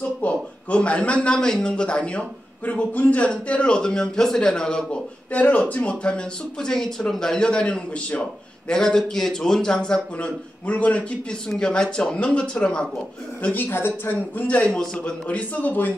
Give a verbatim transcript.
썼고 그 말만 남아있는 것 아니요? 그리고 군자는 때를 얻으면 벼슬에 나가고 때를 얻지 못하면 숙부쟁이처럼 날려다니는 것이요. 내가 듣기에 좋은 장사꾼은 물건을 깊이 숨겨 마치 없는 것처럼 하고 덕이 가득 찬 군자의 모습은 어리석어 보인다.